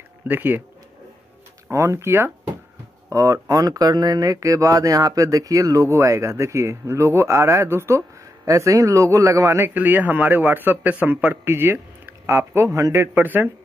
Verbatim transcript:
देखिए ऑन किया और ऑन करने के बाद यहाँ पे देखिए लोगो आएगा। देखिए लोगो आ रहा है दोस्तों। ऐसे ही लोगो लगवाने के लिए हमारे व्हाट्सएप पे संपर्क कीजिए, आपको हंड्रेड परसेंट